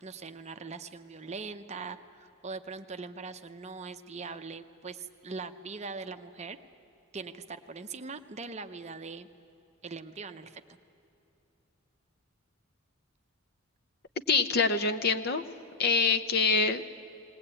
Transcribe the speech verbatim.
no sé, en una relación violenta o de pronto el embarazo no es viable, pues la vida de la mujer tiene que estar por encima de la vida de el embrión, el feto. Sí, claro, yo entiendo eh, que